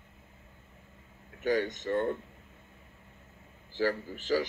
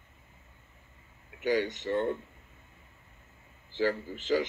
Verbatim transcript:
Okay, so self-deception.